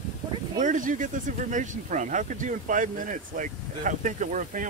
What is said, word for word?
Where did you get this information from? How could you in five minutes like how think that we're a family?